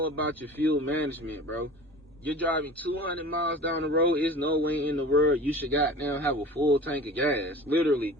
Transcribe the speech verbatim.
About your fuel management, bro. You're driving two hundred miles down the road. There's no way in the world you should goddamn have a full tank of gas. Literally,